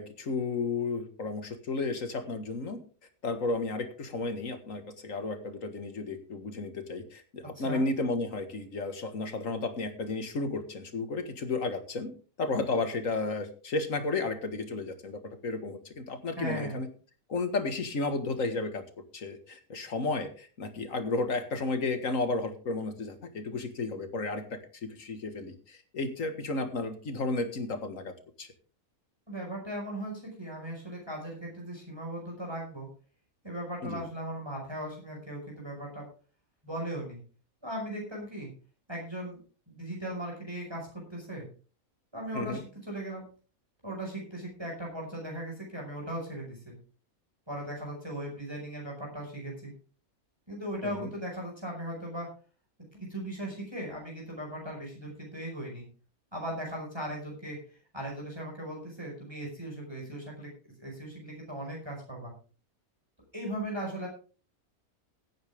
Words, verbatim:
কিছু পরামর্শ চলে এসেছে আপনার জন্য। তারপরও আমি আরেকটু সময় নেই আপনার কাছ থেকে আরো এক টা দুই টা জিনিস যদি একটু বুঝে নিতে চাই। যে আপনার আচ্ছা। এমনিতে মনে হয় কি যে স না সাধারণত আপনি একটা জিনিস শুরু করছেন। শুরু করে কিছু দূর আগাচ্ছেন। তারপর হয়তো আবার সেটা শেষ না করে আরেকটা দিকে চলে যাচ্ছেন। ব্যাপারটা তো এরকম হচ্ছে। কিন্তু আপনার কি মনে হয় হ্যাঁ। এখানে কোনটা বেশি সীমাবদ্ধতা হিসাবে কাজ করছে? সময় নাকি আগ্রহটা একটা সময় গিয়ে কেন আবার হঠাৎ করে মনে হচ্ছে যে থাক এটুকু শিখলেই হবে। পরে আরেকটা শি শিখে ফেলি। এইটার পিছনে আপনার কি ধরনের চিন্তা-ভাবনা কাজ করছে? ব্যাপারটা এমন হয়েছে কি আমি আসলে কাজের ক্ষেত্রে যে সীমাবদ্ধতা রাখবো, এই ব্যাপারটা জি। আসলে আমার মাথায়ও আসেনি আর কেউ কিন্তু ব্যাপারটা বলেওনি। তো আমি দেখতাম কি একজন ডিজিটাল মার্কেটিং এ কাজ করতেছে। তো আমি হু, ওটা হু। শিখতে চলে গেলাম। তো ওটা শিখতে, শিখতে একটা পর্যায়ে দেখা গেছে কি আমি ওটাও ছেড়ে দিছি। পরে দেখা যাচ্ছে ওয়েব ডিজাইনিং এর ব্যাপারটাও শিখেছি। কিন্তু হু, ওইটাও হু। কিন্তু দেখা যাচ্ছে আমি হয়তোবা কিছু বিষয় শিখে আমি কিন্তু ব্যাপারটা আর বেশিদূর কিন্তু এগোইনি। আবার দেখা যাচ্ছে আরেকজনকে আরেকজন এসে আমাকে বলতেছে, "তুমি এসইও শেখো। এসইও শাকলে এসইও শিখলে কিন্তু অনেক কাজ পাবা।" তো এইভাবে না আসলে